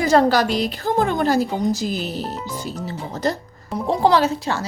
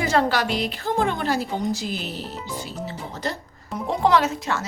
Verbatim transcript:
장갑이 흐물흐물하니까 움직일 수 있는 거거든. 그럼 꼼꼼하게 색칠 안 해.